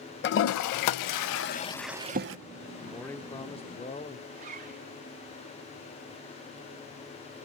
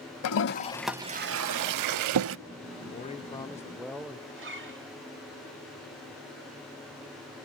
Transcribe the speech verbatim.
Morning promised well.